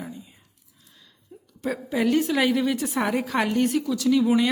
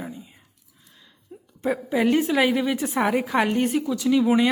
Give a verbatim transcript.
ਪਹਿਲੀ ਸਿਲਾਈ ਦੇ ਵਿੱਚ ਸਾਰੇ ਖਾਲੀ ਸੀ, ਕੁਝ ਨਹੀਂ ਬੁਣਿਆ।